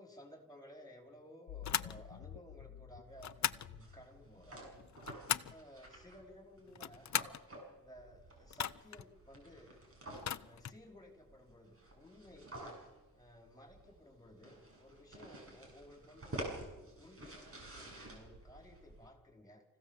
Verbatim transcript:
சந்தர்ப்பங்களே எவ்வளவோ அனுபவங்களுக்கு கூடாக கடந்து போகிறாங்க. சில நேரங்களில் இந்த சத்தியம் வந்து சீர்குலைக்கப்படும் பொழுது, உண்மை மறைக்கப்படும் பொழுது, ஒரு விஷயம் உங்களுக்கு வந்து ஒரு காரியத்தை பார்க்குறீங்க,